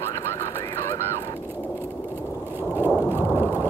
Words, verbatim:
ninety-five speed right now.